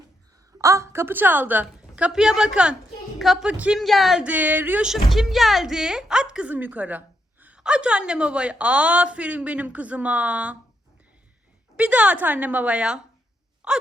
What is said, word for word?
Ah, kapı çaldı. Kapıya bakın. Kapı kim geldi? Rüyoş'um kim geldi? At kızım yukarı. At annem havaya. Aferin benim kızıma. Bir daha at annem havaya.